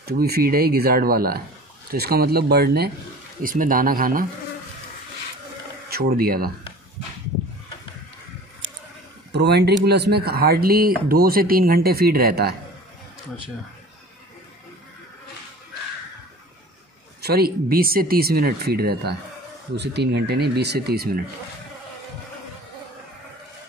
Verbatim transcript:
जो भी फीड है गिजार्ड वाला है, तो इसका मतलब बर्ड ने इसमें दाना खाना छोड़ दिया था। प्रोवेंट्रिकुलस में हार्डली दो से तीन घंटे फीड रहता है। अच्छा, सॉरी बीस से तीस मिनट फीड रहता है, दो से तीन घंटे नहीं, बीस से तीस मिनट।